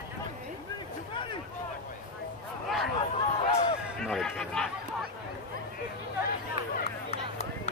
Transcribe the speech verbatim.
Not again.